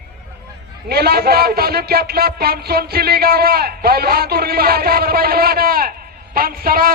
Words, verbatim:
निलंगा तालुक्यातला पानसोनचिली गाव आहे. पैलवान तुर्याचा पैलवान आहे. पण सरा